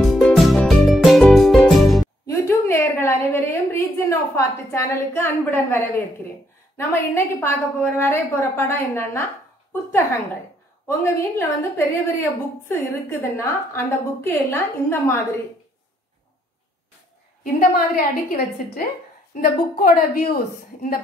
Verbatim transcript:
YouTube நேயர்கள் அனைவரையும் region of art சேனலுக்கு அன்புடன் வரவேற்கிறேன். நம்ம இன்னைக்கு பார்க்க போற வரைய போற படம் என்னன்னா புத்தகங்கள். உங்க வீட்டுல வந்து பெரிய பெரிய புக்ஸ் இருக்குதுன்னா அந்த புக்கை எல்லாம் இந்த மாதிரி இந்த மாதிரி அடுக்கி வச்சுட்டு இந்த புக்கோட வியூஸ் இந்த